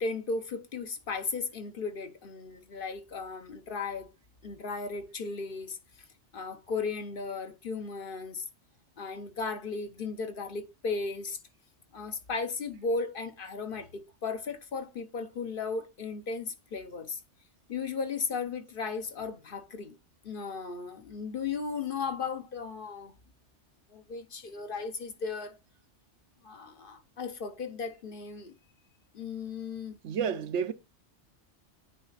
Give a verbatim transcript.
ten to fifty spices included, um, like um, dry dry red chilies, uh, coriander, cumins, and garlic, ginger garlic paste. Uh, spicy, bold, and aromatic, perfect for people who love intense flavors. Usually served with rice or bhakri. Uh, do you know about uh, which uh, rice is there? Uh, I forget that name. Mm, Yes, definitely.